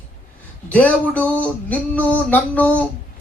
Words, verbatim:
దేవుడు నిన్ను నన్ను